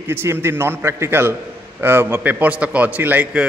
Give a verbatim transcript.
किसी एमती non practical papers तक अच्छी लाइक